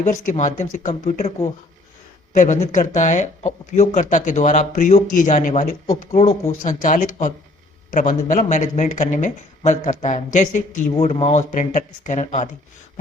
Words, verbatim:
Drivers के माध्यम से कंप्यूटर को प्रबंधित करता है और उपयोगकर्ता के द्वारा प्रयोग किए जाने वाले उपकरणों को संचालित और प्रबंधित मतलब मैनेजमेंट करने में मदद करता है, जैसे कीबोर्ड, माउस, प्रिंटर, स्कैनर आदि।